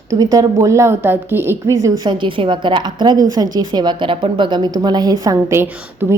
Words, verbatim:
तुम्ही तर बोलला होतात की एकवीस दिवसांची सेवा करा, अकरा दिवसांची सेवा करा, पण बघा मी तुम्हाला हे सांगते, तुम्ही